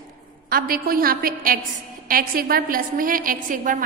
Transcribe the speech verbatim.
अब देखो यहाँ पे x x एक बार प्लस में है, x एक बार